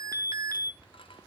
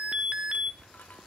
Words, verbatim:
(no speech)